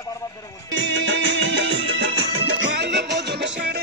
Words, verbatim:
বারবার ধরে বলছি